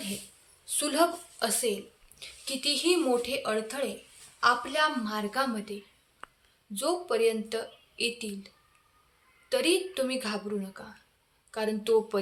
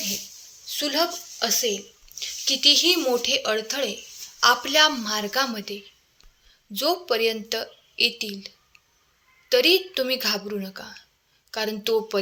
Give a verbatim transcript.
सुलभ असेल, कितीही मोठे अडथळे आपल्या मार्गामध्ये जोपर्यंत येतील तरी तुम्ही घाबरू नका, कारण तोपर्यंत